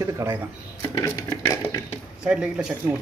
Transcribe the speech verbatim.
இது கடாய் தான். சைடில் கிட்ட சட்னி